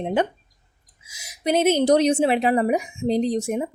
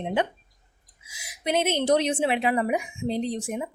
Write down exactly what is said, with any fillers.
ചെയ്യുന്നുണ്ട്. പിന്നെ ഇത് ഇൻഡോർ യൂസിന് വേണ്ടിയിട്ടാണ് നമ്മൾ മെയിൻലി യൂസ് ചെയ്യുന്നത്.